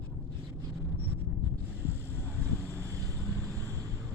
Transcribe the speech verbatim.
(no speech)